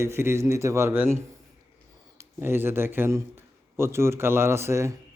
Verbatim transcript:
এই ফ্রিজ নিতে পারবেন। এই যে দেখেন প্রচুর কালার আছে।